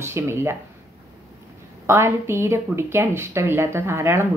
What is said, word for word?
ആവശ്യമില്ല. പാല് തീരെ കുടിക്കാൻ ഇഷ്ടമില്ലാത്ത ധാരാളം